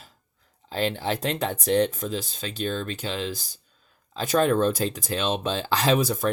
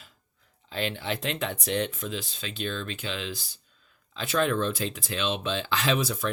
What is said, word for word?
And I think that's it for this figure because I tried to rotate the tail, but I was afraid